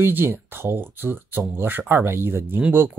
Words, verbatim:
推进投资总额是二百亿的宁波股